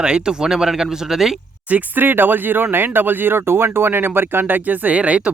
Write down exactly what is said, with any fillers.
రైతు phone number అని కనిపిస్తుంటది. Six three double zero nine double zero two one two అనే నెంబర్కి కాంటాక్ట్ చేసి రైతు